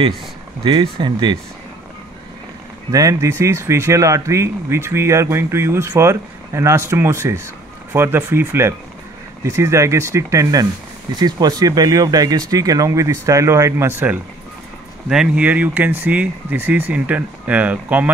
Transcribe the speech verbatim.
this, this and this. Then this is facial artery, which we are going to use for anastomosis, for the free flap. This is digastric tendon. This is posterior belly of digastric along with styloid muscle. Then here you can see this is inter, uh, common